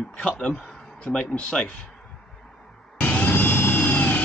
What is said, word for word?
cut them to make them safe.